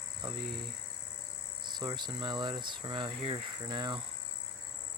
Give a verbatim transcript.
I'll be sourcing my lettuce from out here for now.